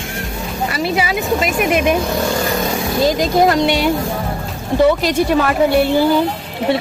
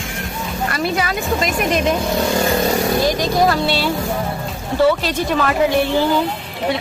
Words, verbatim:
अम्मी जान इसको पैसे दे दें। ये देखिए हमने दो केजी टमाटर ले लिए हैं।